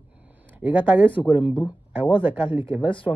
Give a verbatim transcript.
Igata Yesu kwere mbụ. I was a Catholic, a very strong